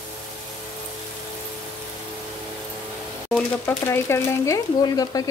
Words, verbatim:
Golgappa fry कर लेंगे। गोलगप्पा के